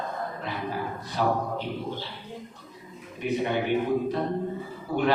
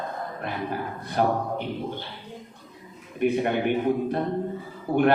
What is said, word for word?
rangka sok ibu. Jadi sekali lagi punten